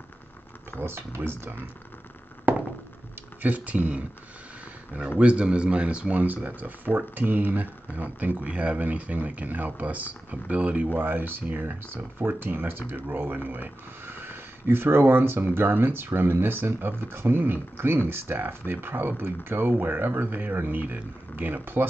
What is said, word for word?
plus wisdom. fifteen. And our wisdom is minus one, so that's a fourteen. I don't think we have anything that can help us ability-wise here. So fourteen, that's a good roll anyway. You throw on some garments reminiscent of the cleaning, cleaning staff. They probably go wherever they are needed. Gain a plus